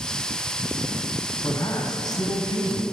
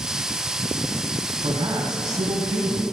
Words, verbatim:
Perhaps it will be